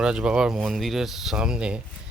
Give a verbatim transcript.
রাজ বাবার মন্দিরের সামনে